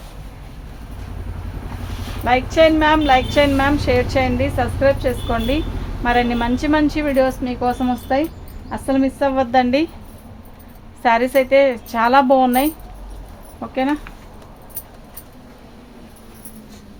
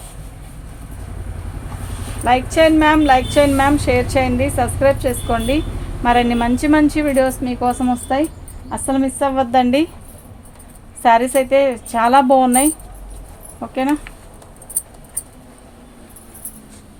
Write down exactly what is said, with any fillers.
Like చేయండి ma'am, like చేయండి ma'am, share చేయండి, సబ్స్క్రైబ్ చేసుకోండి. మరిన్ని మంచి మంచి వీడియోస్ మీకోసం వస్తాయి, అస్సలు మిస్ అవ్వద్దండి. శారీస్ అయితే చాలా బాగున్నాయి, ఓకేనా.